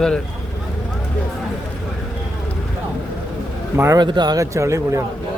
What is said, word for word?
മഴ പെയ്തിട്ട് ആകെ ചളി പൊളിയാണ്.